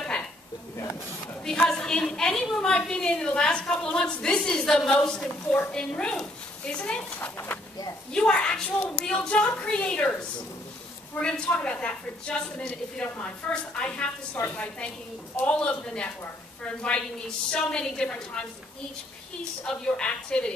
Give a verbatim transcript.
Okay. Because in any room I've been in in the last couple of months, this is the most important room, isn't it? Yes. You are actual real job creators. We're going to talk about that for just a minute, if you don't mind. First, I have to start by thanking all of the network for inviting me so many different times to each piece of your activity.